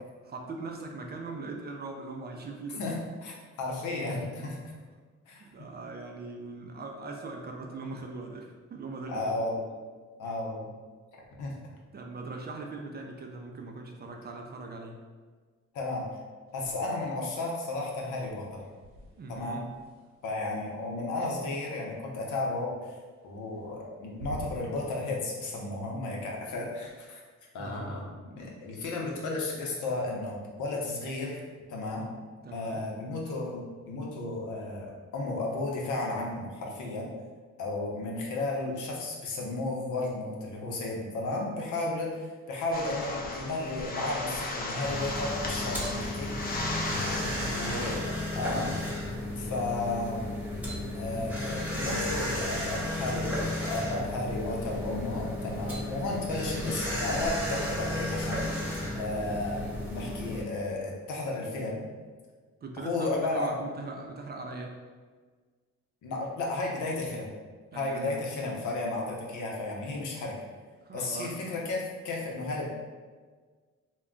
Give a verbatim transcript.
حطيت نفسك مكانهم لقيت ايه الرعب اللي هم عايشين فيه ده. حرفيا. ده يعني من أ- أسوأ القرارات اللي هم خدوها ده اللي هم دخلوا فيه. اه اه. طب ما ترشح لي فيلم تاني كده ممكن ما كنتش اتفرجت عليه اتفرج عليه. تمام. هسا انا من عشاق صراحة هاري بوتر. تمام. امم. فيعني ومن انا صغير يعني كنت اتابعه، ونعتبر البوتر هيدز بسموهم هيك عرفت. آه الفيلم بتبلش قصته انه ولد صغير. تمام. تمام. آه بيموتوا بيموتوا آه امه وابوه دفاعا عنه حرفيا، او من خلال شخص بسموه فولدمورت اللي هو سيد الظلام. بيحاول بيحاول انه يمرر العالم السحري هاري بوتر بالشر الجديد. آه ف آه، بيقتلوا آه، هاري آه، هاري بوتر وامه. تمام. وهون تبلش القصه. فأنا بقدر عشان آه، نحكي آه، تحضر الفيلم. كنت لسه هو اقول لك عبارة اوعى عن تكون بتحرق بتحرق عليا. نعم، لا هاي بداية الفيلم. هاي بداية تمام. الفيلم فعليا ما أعطيتك إياها، فيعني هي مش حرق. بس هي خلاص. الفكرة كيف كيف إنه هاري